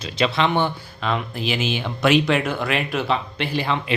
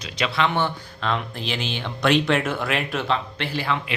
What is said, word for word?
जब हम यानी प्रीपेड रेंट पहले हम